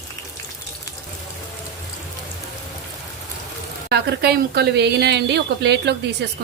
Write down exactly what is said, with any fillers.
కాకరకాయ ముక్కలు వేగినాయండి. ఒక ప్లేట్లోకి తీసేసుకుంటాం.